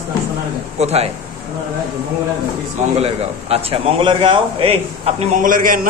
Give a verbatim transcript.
কোথায়? মঙ্গলের গাঁও। আচ্ছা, মঙ্গলের গাঁও। এই আপনি মঙ্গলের গাঁয়ের না?